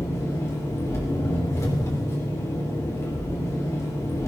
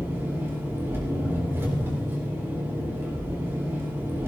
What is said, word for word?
(no speech)